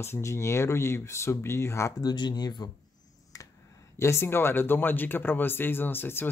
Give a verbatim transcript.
sem dinheiro e subir rápido de nível. E assim, galera, eu dou uma dica pra vocês, eu não sei se